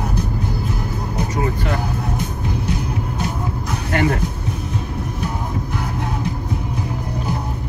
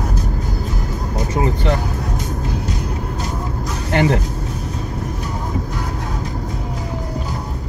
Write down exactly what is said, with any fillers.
Počulica. Ende.